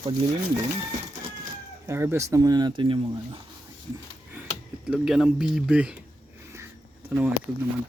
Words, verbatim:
paglilimlim, i-harvest na muna natin yung mga ano, itlog yan ng bibe. Ito na mga itlog naman.